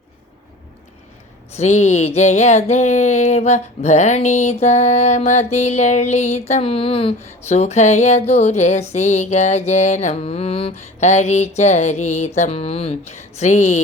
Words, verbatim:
ശ്രീജയദേവ ഭണിതമതിലളിതം സുഖയദുരസികജനം ഹരിചരിതം Shri